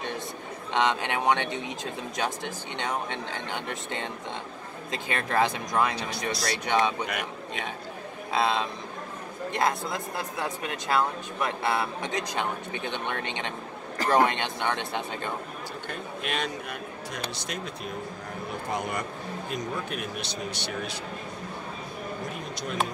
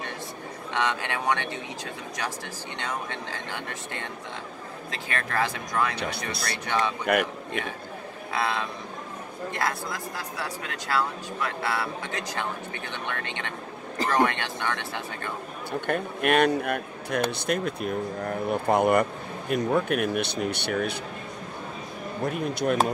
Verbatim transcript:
um, and I want to do each of them justice, you know, and, and understand the, the character as I'm drawing them justice. and do a great job with okay. them. Yeah. Um, yeah, so that's, that's that's been a challenge, but um, a good challenge because I'm learning and I'm growing as an artist as I go. Okay, and uh, to stay with you, uh, a little follow-up, in working in this new series, what do you enjoy most?